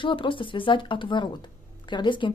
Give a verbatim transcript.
решила просто связать отворот к королевским